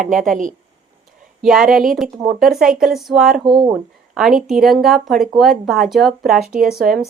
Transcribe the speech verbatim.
काढण्यात आली। या रॅलीत मोटरसायकल स्वार होऊन आणि तिरंगा फडकवत भाजप, राष्ट्रीय स्वयंसेवक